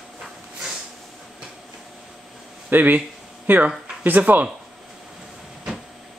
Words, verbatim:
Baby, here, here's the phone.